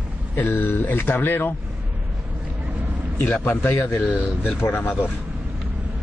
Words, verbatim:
el, el tablero y la pantalla del, del programador.